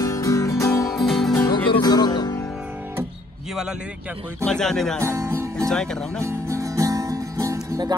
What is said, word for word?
रोको रोको रोको, ये वाला ले क्या कोई मजा आने जा रहा है, एंजॉय कर रहा हूँ ना।